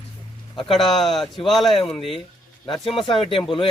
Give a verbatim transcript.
అక్కడ శివాలయం ఉంది, నరసింహస్వామి టెంపుల్.